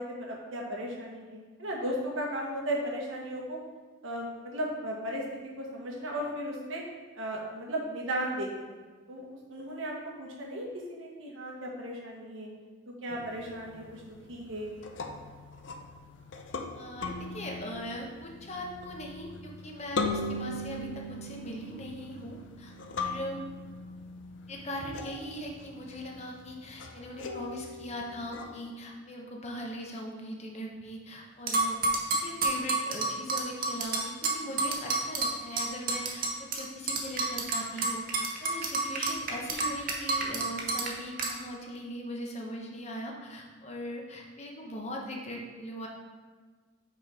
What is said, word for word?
पर अब क्या परेशानी है। है ना? दोस्तों का काम होता है परेशानियों को अ, मतलब प परिस्थिति को समझना और फिर उसमें अ, मतलब निदान देते हैं। तो उस उन्होंने आपको पूछा नहीं किसी ने कि हाँ, क्या परेशानी है? तू क्या परेशान है? कुछ दुखी है? अ, देखिए अ, पूछा तो नहीं क्योंकि मैं उसके पास से अभी तक उनसे मिली नहीं हूँ और ये कारण यही है कि मुझे लगा कि मैंने उन्हें प्रॉमिस किया था कि मैं उनको बाहर ले जाऊँगी डिनर पे और उनकी फ़ेवरेट चीज़ें उन्हें खिलाऊँगी क्योंकि मुझे अच्छा लगता है अगर मैं कुछ किसी के लिए कर पाती हूँ। पर सिचुएशन ऐसी हुई कि अ, गलती कहाँ चली गई मुझे समझ नहीं आया और मेरे को बहुत रिग्रेट फ़ील हुआ।